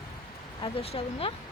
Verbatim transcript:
Arkadaşlar bunlar